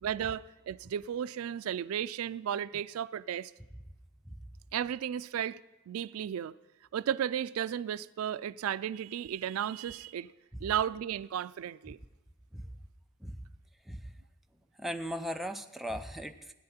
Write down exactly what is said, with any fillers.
Whether it's devotion, celebration, politics, or protest, everything is felt deeply here. Uttar Pradesh doesn't whisper its identity, it announces it loudly and confidently. And Maharashtra, it